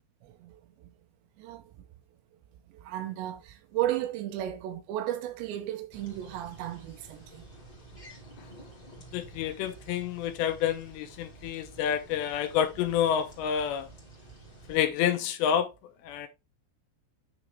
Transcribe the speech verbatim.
Yeah. And uh, what do you think? Like, what is the creative thing you have done recently? The creative thing which I've done recently is that uh, I got to know of a fragrance shop, and